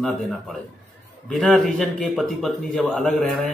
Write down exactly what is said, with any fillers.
ना देना पड़े। बिना रीजन के पति पत्नी जब अलग रह रहे हैं